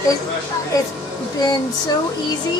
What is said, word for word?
It, it's been so easy.